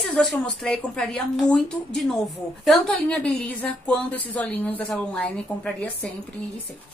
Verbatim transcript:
Esses dois que eu mostrei, compraria muito de novo. Tanto a linha Belisa quanto esses olhinhos da Salon Line, compraria sempre e sempre.